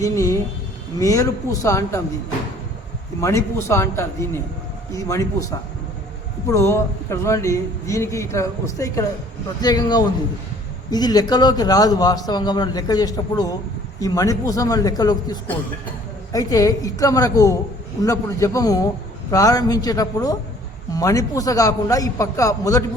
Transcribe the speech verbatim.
దీన్ని మేలుపూస అంటాం. దీన్ని మణిపూస అంటారు. దీన్ని ఇది మణిపూస. ఇప్పుడు ఇక్కడ చూడండి, దీనికి ఇట్లా వస్తే ఇక్కడ ప్రత్యేకంగా ఉంది. ఇది లెక్కలోకి రాదు. వాస్తవంగా మనం లెక్క చేసేటప్పుడు ఈ మణిపూస మనం లెక్కలోకి తీసుకోవద్దు. అయితే ఇట్లా మనకు ఉన్నప్పుడు జపము ప్రారంభించేటప్పుడు మణిపూస కాకుండా ఈ పక్క మొదటి